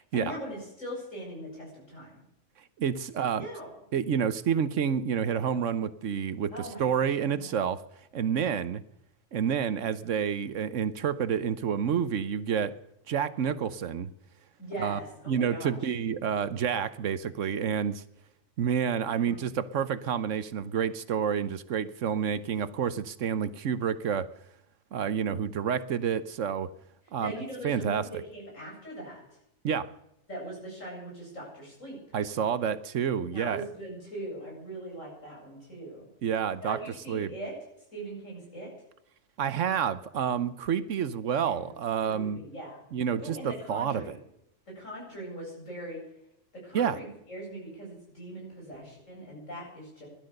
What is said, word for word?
And yeah. that one is still standing the test of time. It's, uh, it, you know, Stephen King, you know, hit a home run with the with the okay. story in itself, and then, and then as they uh, interpret it into a movie, you get Jack Nicholson, yes. uh, you oh know, to be uh, Jack basically, and man, I mean, just a perfect combination of great story and just great filmmaking. Of course, it's Stanley Kubrick, uh, uh, you know, who directed it, so um, now, you know, it's fantastic. That came after that. Yeah. That was The Shining, which is Doctor Sleep. I saw that too. That yeah, that was good too. I really like that one too. Yeah, Doctor Sleep. It, Stephen King's It. I have. Um, creepy as well. Um, yeah. You know, just the, the thought of it. The Conjuring was very. The Conjuring yeah. scares me because it's demon possession, and that is just